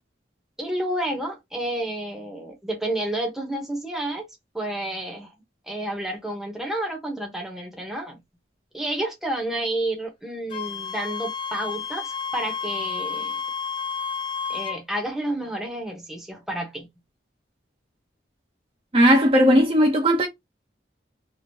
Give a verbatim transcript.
Y luego, eh, dependiendo de tus necesidades, pues eh, hablar con un entrenador o contratar a un entrenador. Y ellos te van a ir mm, dando pautas para que eh, hagas los mejores ejercicios para ti. Ah, súper buenísimo. ¿Y tú cuánto